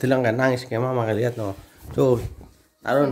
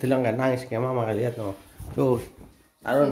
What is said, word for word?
Itu lah nggak nangis kayak mama lihat no. Tuh, Arun.